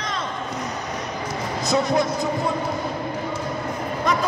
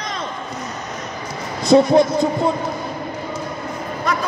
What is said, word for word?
Suput, suput.